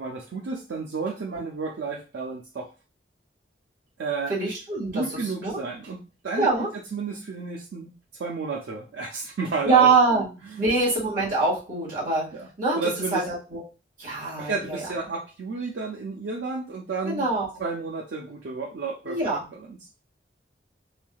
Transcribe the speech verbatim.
weil das tut es, dann sollte meine Work-Life-Balance doch äh, Finde ich schon, gut das ist genug ne? sein. Und deine ja. wird ja zumindest für die nächsten zwei Monate erstmal Ja, auch gut. nee, ist im Moment auch gut, aber Ja. ne, Und das das ist halt würdest, so, ja, ja, du ja, bist ja. ja ab Juli dann in Irland und dann Genau. zwei Monate gute Wo- La- Ja, Work-Life-Balance.